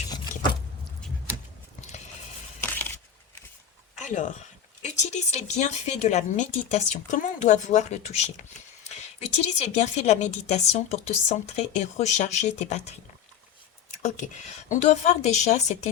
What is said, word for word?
Alors, utilise les bienfaits de la méditation. Comment on doit voir le toucher? Utilise les bienfaits de la méditation pour te centrer et recharger tes batteries. Ok, on doit voir déjà cette